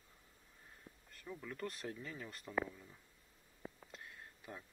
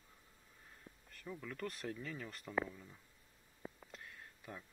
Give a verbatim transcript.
Все, Bluetooth соединение установлено. Так,